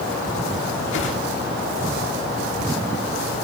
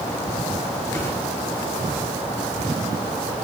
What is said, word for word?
(no speech)